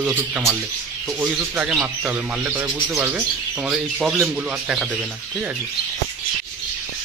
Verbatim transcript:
ওই ওষুধটা মারলে। তো ওই ওষুধটা আগে মারতে হবে, মারলে তবে বুঝতে পারবে তোমাদের এই প্রবলেমগুলো আর দেখা দেবে না। ঠিক আছে।